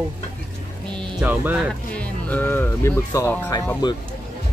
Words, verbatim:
มีเจ๋วมากเออมีหมึกซอกไข่ปลาหมึก